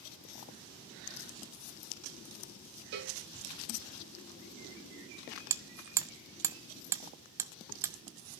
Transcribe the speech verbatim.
(no speech)